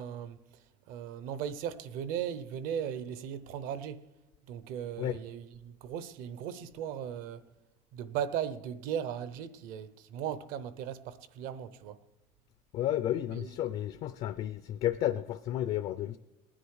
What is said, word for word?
un, un envahisseur qui venait, il venait, euh, il essayait de prendre Alger. Donc euh, il y a Ouais. eu une grosse, il y a une grosse histoire euh, de bataille, de guerre à Alger qui, est- qui moi en tout cas m'intéresse particulièrement, tu vois. Ouais, bah oui, non, mais c'est sûr, mais je pense que c'est un pays, c'est une capitale, donc forcément il doit y avoir de